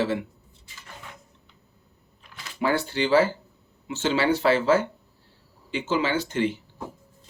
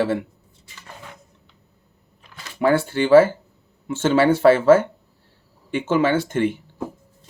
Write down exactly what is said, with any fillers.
seven minus three Y sorry minus five Y equal minus three,